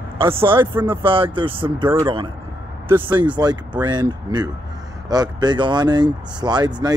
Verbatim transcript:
Aside from the fact there's some dirt on it, this thing's like brand new. Look, big awning, slides nice.